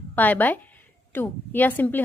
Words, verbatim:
pi by two या simply